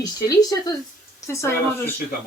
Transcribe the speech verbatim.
Liście, liście to ty sobie ja możesz... przeczytam.